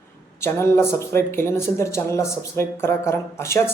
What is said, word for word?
चॅनलला सबस्क्राईब केले नसेल तर चॅनलला सबस्क्राईब करा, कारण अशाच